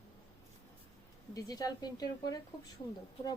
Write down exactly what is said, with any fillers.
digital প্রিন্টের উপরে খুব সুন্দর, পুরো